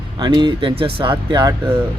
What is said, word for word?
आणि त्यांच्या सात ते आठ